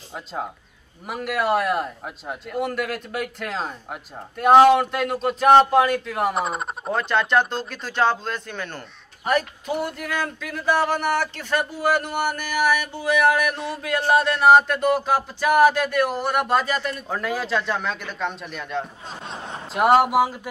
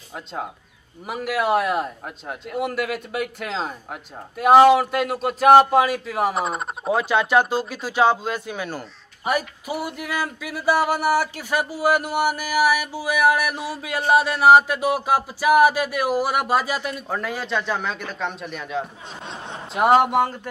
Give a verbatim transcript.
अच्छा मंगया आया है। अच्छा अच्छा उनदे विच बैठे आए। अच्छा ते आ हुण तैनू को चाह पानी पिवावां। ओ चाचा तू कि तू चाह पवे सी मैनू आई तू जिवें पिंदा वना किसे बुए नू आने आए बुए वाले नू भी अल्लाह दे नाम ते दो कप चाह दे दे और भाजा तैनू। और नहीं चाचा मैं किते काम चलिया जा चाह मांगते